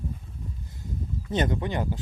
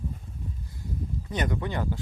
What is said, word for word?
Ні, то понятно.